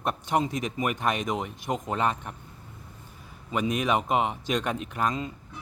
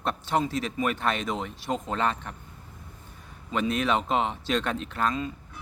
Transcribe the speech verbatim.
กับช่องทีเด็ดมวยไทยโดยโชคโคราชครับวันนี้เราก็เจอกันอีกครั้ง